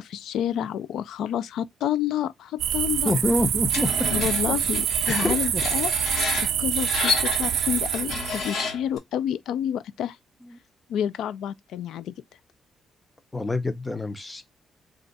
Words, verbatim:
في الشارع وخلاص هاتطلّق، هاتطلّق. والله وعارف بقى القصص دي بتطلع trend أوي، فبيشهروا أوي، أوي وقتها ويرجعوا لبعض تاني عادي جدًا. والله بجد أنا مش